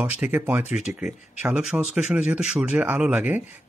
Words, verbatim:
দশ থেকে পঁয়ত্রিশ ডিগ্রি। শালক সংশ্লেষণে যেহেতু সূর্যের আলো লাগে